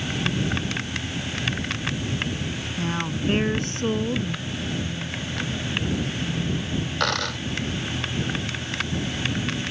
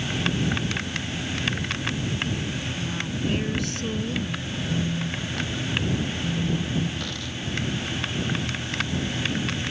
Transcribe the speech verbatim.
Now the bear's sold.